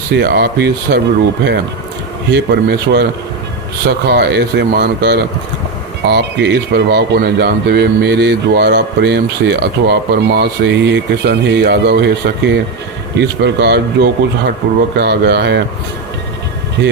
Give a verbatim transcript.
से आप ही सर्वरूप है। हे परमेश्वर, सखा ऐसे मानकर आपके इस प्रभाव को न जानते हुए मेरे द्वारा प्रेम से अथवा परमार्थ से ही हे किशन, हे यादव, हे सखे, इस प्रकार जो कुछ हठपूर्वक कहा गया है, हे